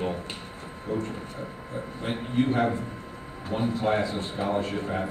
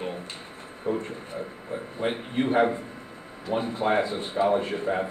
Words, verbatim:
Coach, uh, when you have one class of scholarship athletes